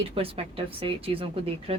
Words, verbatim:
perspective से चीज़ों को देख रहे